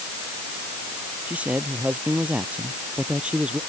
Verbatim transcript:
She said her husband was absent, but that she was...